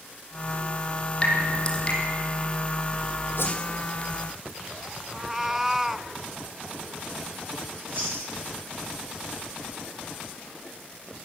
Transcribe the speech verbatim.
(no speech)